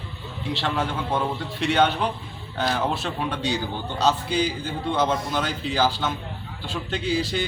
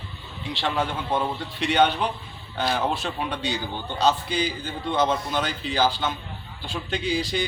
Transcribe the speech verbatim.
ইনশাআল্লাহ যখন পরবর্তীতে ফিরে আসবো অবশ্যই ফোনটা দিয়ে দেবো। তো আজকে যেহেতু আবার পুনরায় ফিরে আসলাম যশোর থেকে এসে